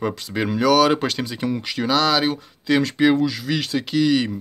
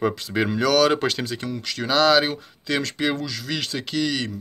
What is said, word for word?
para perceber melhor. Depois temos aqui um questionário, temos pelos vistos aqui